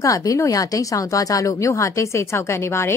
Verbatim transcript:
ကဘေးလွတ်ရာတိမ်းရှောင်သွားကြလို့မြို့ဟာတိတ်ဆိတ်ခြောက်ကပ်နေပါတယ်